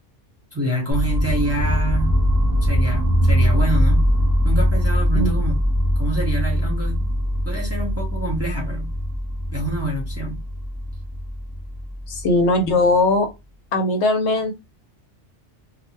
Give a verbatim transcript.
Estudiar con gente allá sería, sería bueno, ¿no? Nunca has pensado de pronto Mm. cómo, cómo sería la vida, aunque puede ser un poco compleja, pero es una buena opción. Sí, no, yo, a mí realmente